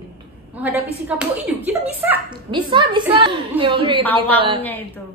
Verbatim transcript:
Menghadapi sikap doi juga kita bisa. Bisa, bisa. Memang kayak gitu. Pawangnya itu.